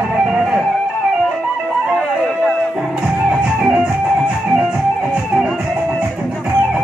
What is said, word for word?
(no speech)